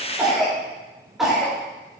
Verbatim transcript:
(no speech)